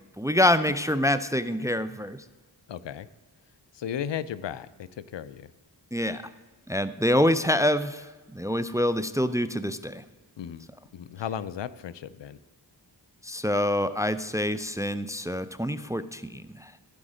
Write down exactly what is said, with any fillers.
But we got to make sure Matt's taken care of first. Okay. So they had your back. They took care of you. Yeah. And they always have. They always will. They still do to this day. Mm-hmm. So. How long has that friendship been? So I'd say since uh, twenty fourteen.